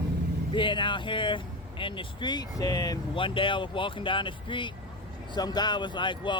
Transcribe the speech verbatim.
being out here in the streets, and one day I was walking down the street, some guy was like, well,